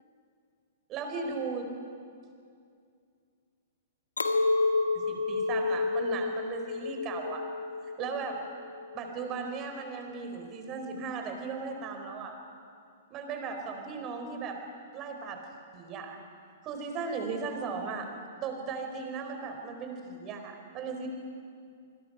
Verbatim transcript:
แล้วพี่ดูสิบซีซั่นอะมันหนังมันเป็นซีรีส์เก่าอะแล้วแบบปัจจุบันเนี้ยมันยังมีถึงซีซั่นสิบห้าแต่พี่ก็ไม่ได้ตามแล้วอะมันเป็นแบบสองพี่น้องที่แบบไล่ปราบผีอะคือซีซั่นหนึ่งซีซั่นสองอะตกใจจริงนะมันแบบมันเป็นผีอะมันเป็นซี